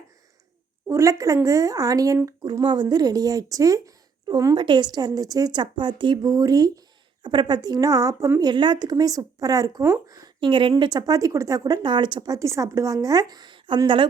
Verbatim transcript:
உருளைக்கிழங்கு ஆனியன் குருமா வந்து ரெடி ஆயிடுச்சு. ரொம்ப டேஸ்ட்டாக இருந்துச்சு. சப்பாத்தி, பூரி, அப்புறம் பார்த்திங்கன்னா ஆப்பம் எல்லாத்துக்குமே சூப்பராக இருக்கும். நீங்கள் ரெண்டு சப்பாத்தி கொடுத்தா கூட நாலு சப்பாத்தி சாப்பிடுவாங்க. அந்தளவு